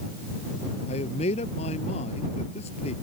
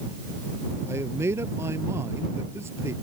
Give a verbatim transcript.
I have made up my mind that this paper